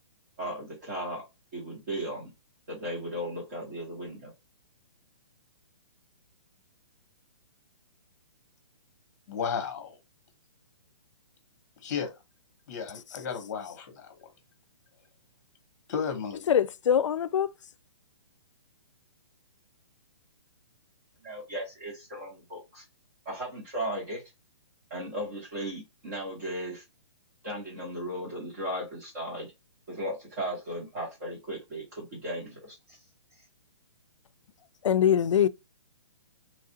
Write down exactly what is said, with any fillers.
part of the car he would be on, that they would all look out the other window. Wow. Yeah. Yeah, I, I got a wow for that one. Go ahead, Melissa. You said it's still on the books? No, yes, it is still on the books. I haven't tried it, and obviously nowadays, standing on the road on the driver's side, with lots of cars going past very quickly, it could be dangerous. Indeed, indeed.